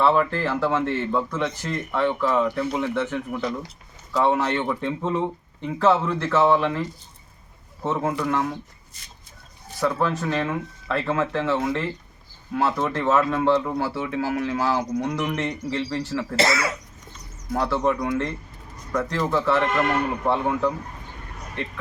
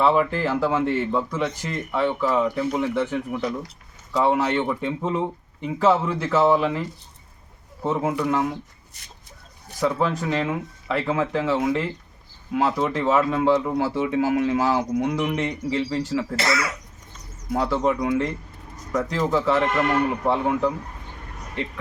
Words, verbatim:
కాబట్టి అంతమంది భక్తులు వచ్చి ఆ యొక్క టెంపుల్ని దర్శించుకుంటారు. కావున ఈ యొక్క టెంపుల్ ఇంకా అభివృద్ధి కావాలని కోరుకుంటున్నాము. సర్పంచ్ నేను ఐకమత్యంగా ఉండి మా తోటి వార్డు మెంబర్లు మా తోటి మమ్మల్ని మాకు ముందుండి గెలిపించిన పెద్దలు మాతో పాటు ఉండి ప్రతి ఒక్క కార్యక్రమంలో పాల్గొంటాం.